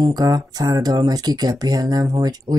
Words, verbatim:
munka fáradalmat ki kell pihennem, hogy úgy